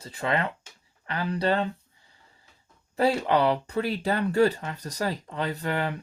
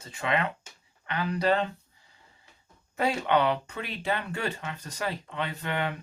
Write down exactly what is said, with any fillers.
to try out, and um, they are pretty damn good, I have to say. I've um,